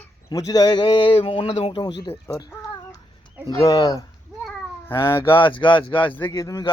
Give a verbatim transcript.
মুছি দাও, অন্যদের মুখটা মুছি দে। আর গা, হ্যাঁ গাছ গাছ গাছ দেখি তুমি।